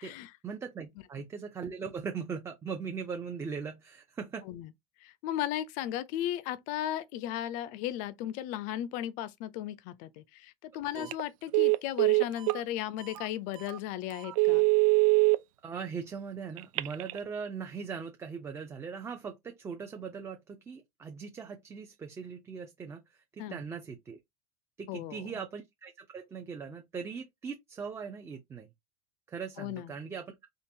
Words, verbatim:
ते म्हणतात ना, की बरं. आयत्याचं खाल्लेलं बरं मला मम्मीने बनवून दिलेलं. हो ना. मग मला एक सांगा, की आता ह्याला हे ला तुमच्या लहानपणीपासून तुम्ही खातात आहे. तर तुम्हाला असं वाटतं, की इतक्या वर्षानंतर यामध्ये काही बदल झाले आहेत का? अ, ह्याच्यामध्ये आहे ना, मला तर अ, नाही जाणवत काही बदल झालेला. हां, फक्त छोटासा बदल वाटतो, की आजीच्या हातची जी स्पेशालिटी असते ना, ती हां. त्यांनाच येते. ते कितीही हो. आपण शिकायचा प्रयत्न केला ना, तरीही ती चव आहे ना, येत नाही. खरंच हो सांगतो. ना. कारण की आपण